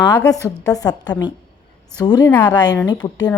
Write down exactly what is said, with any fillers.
నాగశుద్ధ సప్తమి సూర్యనారాయణుని పుట్టిన